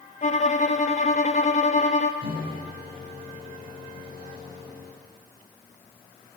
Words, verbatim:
(no speech)